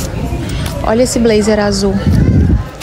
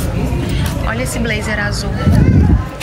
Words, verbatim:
Olha esse blazer azul.